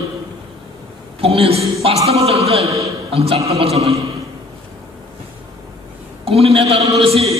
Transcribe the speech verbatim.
pungni pasta macam jai ang chapta macam jai kumuni netar doresi